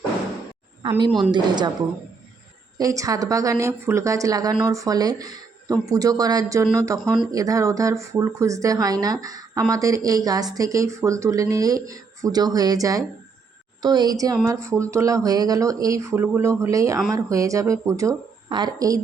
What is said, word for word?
আমি মন্দিরে যাব। এই ছাদ বাগানে ফুল গাছ লাগানোর ফলে পুজো করার জন্য তখন এধার ওধার ফুল খুঁজতে হয় না, আমাদের এই গাছ থেকেই ফুল তুলে নিয়ে পুজো হয়ে যায়। তো এই যে আমার ফুল তোলা হয়ে গেল, এই ফুলগুলো হলেই আমার হয়ে যাবে পুজো। আর এই